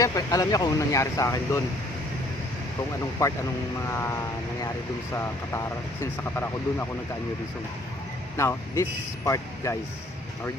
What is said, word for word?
Siyempre, alam niya kung nangyari sa akin doon. Kung anong part, anong mga nangyari doon sa Qatar. Since sa Qatar ako, doon ako nagka-aneurysm. Now, this part guys, or